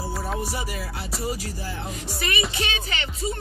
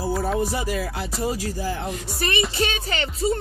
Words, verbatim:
When I was up there, I told you that I was... See, kids have too